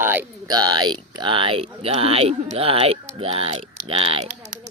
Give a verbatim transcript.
Gai, gai, gai, gai, gai, gai, gai.